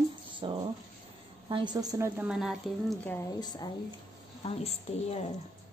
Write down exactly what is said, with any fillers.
So, ang isusunod naman natin guys ay ang stair.